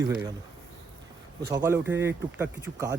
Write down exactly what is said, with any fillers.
হয়ে গেল। তো সকালে উঠে টুকটাক কিছু কাজ